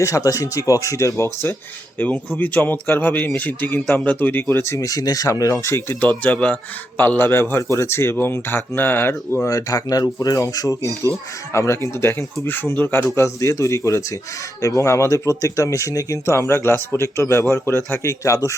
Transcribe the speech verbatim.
সাতাশ ইঞ্চি ককশিটের বক্সে এবং খুবই চমৎকারভাবে এই মেশিনটি কিন্তু আমরা তৈরি করেছি। মেশিনের সামনের অংশে একটি দরজা বা পাল্লা ব্যবহার করেছি এবং ঢাকনার ঢাকনার উপরের অংশও কিন্তু আমরা কিন্তু দেখেন খুবই সুন্দর কারুকাজ দিয়ে তৈরি করেছি এবং আমাদের প্রত্যেকটা মেশিনে কিন্তু আমরা গ্লাস প্রোটেক্টর ব্যবহার করে থাকি। একটি আদর্শ